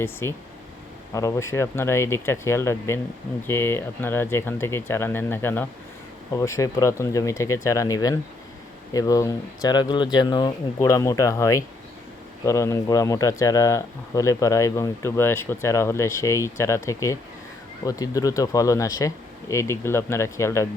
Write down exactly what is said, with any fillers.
AC. আর অবশ্যই আপনারা এই দিকটা খেয়াল রাখবেন যে আপনারা যেখান থেকে চারা নেন না কেন অবশ্যই পুরাতন জমি থেকে চারা নেবেন এবং চারাগুলো যেন গোড়া মোটা হয়, কারণ গোড়া মোটা চারা হলে পারা এবং একটু বয়স্ক চারা হলে সেই চারা থেকে অতি দ্রুত ফলন আসে। এই দিকগুলো আপনারা খেয়াল রাখবেন।